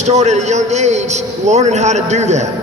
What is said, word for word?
Started at a young age learning how to do that.